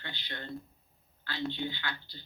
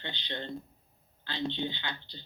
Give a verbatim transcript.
depression and you have to